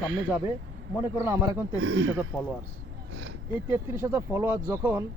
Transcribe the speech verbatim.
সামনে যাবে। মনে করেন আমার এখন তেত্রিশ হাজার ফলোয়ার্স, এই তেত্রিশ হাজার ফলোয়ার যখন